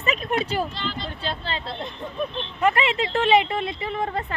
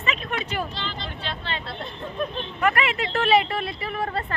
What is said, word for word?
की खुर्ची हो का इथे टूल आहे टूल टूल वर बसा